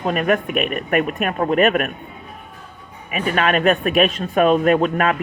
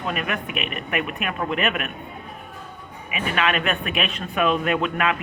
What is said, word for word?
when investigated. They would tamper with evidence and deny an investigation, so there would not be